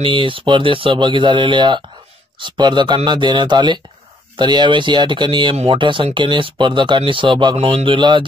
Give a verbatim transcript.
आणि स्पर्धेत सहभागी झालेल्या स्पर्धकांना देण्यात आले। तर यावेळेस या ठिकाणी मोठ्या संख्येने स्पर्धकांनी सहभाग नोंदवला।